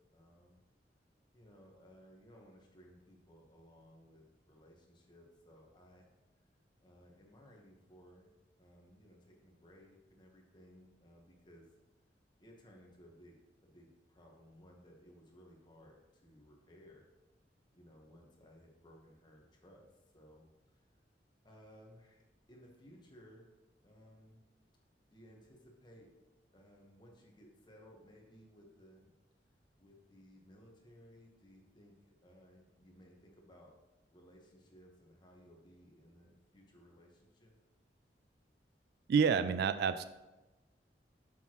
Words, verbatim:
Um, you know, uh, you don't want to string people along with relationships, so I uh, admire you for, um, you know, taking a break and everything, uh, because it turned into a big, a big problem, one that it was really hard to repair, you know, once I had broken her trust. So, um, in the future, um, do you anticipate, um, once you get settled, maybe with the with the military, do you think uh, you may think about relationships and how you'll be in the future relationship? Yeah, I mean, that abs-